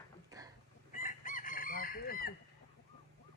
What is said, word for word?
(no speech)